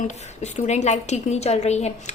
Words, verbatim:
student life ठीक नहीं चल रही है,